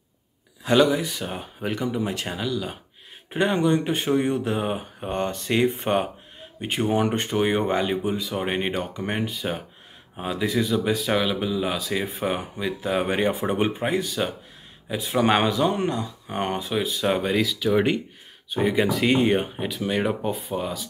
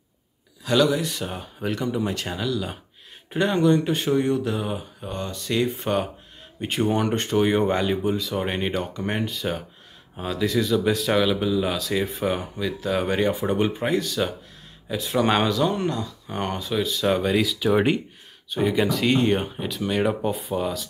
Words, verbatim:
Hello guys, uh, welcome to my channel. Uh, today I'm going to show you the uh, safe uh, which you want to store your valuables or any documents. Uh, uh, this is the best available uh, safe uh, with a very affordable price. Uh, it's from Amazon, uh, uh, so it's uh, very sturdy. So you can see uh, it's made up of uh,